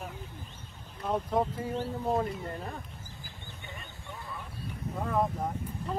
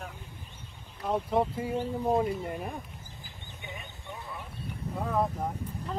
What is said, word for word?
I'll talk to you in the morning then, huh? Yeah, all right. All right, mate.